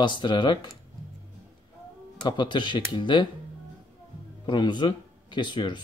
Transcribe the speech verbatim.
bastırarak kapatır şekilde burumuzu kesiyoruz.